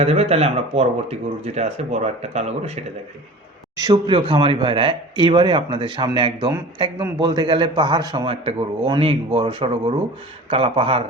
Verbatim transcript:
দেবে, তাহলে আমরা পরবর্তী গরুর যেটা আছে বড় একটা কালো গরু সেটা দেখাই। সুপ্রিয় খামারি ভাইরা, এবারে আপনাদের সামনে একদম একদম বলতে গেলে পাহাড় সম একটা গরু, অনেক বড় সড়ো গরু, কালা পাহাড়